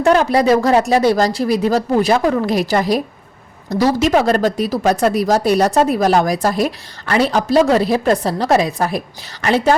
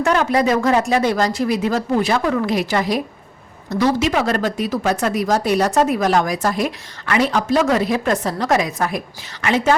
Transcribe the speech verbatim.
तर आपल्या देवघरातल्या देवांची विधिवत पूजा करून घ्यायची आहे. धूपदीप अगरबत्ती तुपाचा दिवा तेलाचा दिवा लावायचा आहे आणि आपलं घर हे प्रसन्न करायचं आहे. आणि त्या